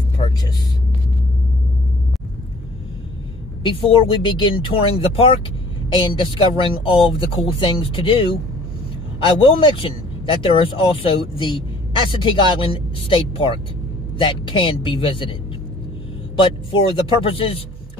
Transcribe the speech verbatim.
purchase. Before we begin touring the park and discovering all of the cool things to do, I will mention that there is also the Assateague Island State Park that can be visited. But for the purposes